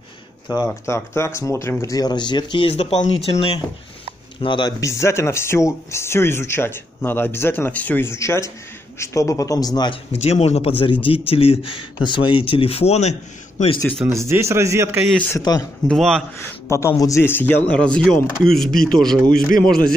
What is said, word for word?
Так, так, так, смотрим, где розетки есть дополнительные. Надо обязательно все, все изучать. Надо обязательно все изучать, чтобы потом знать, где можно подзарядить теле, свои телефоны. Ну, естественно, здесь розетка есть, это два. Потом вот здесь я разъем ю эс би тоже. ю эс би можно здесь